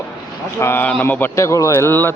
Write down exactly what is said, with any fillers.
ನಮ್ಮ ಬಟ್ಟೆಗಳು ಎಲ್ಲ